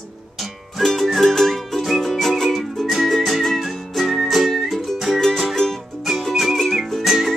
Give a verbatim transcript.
(no speech)